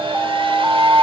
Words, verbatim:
(no speech)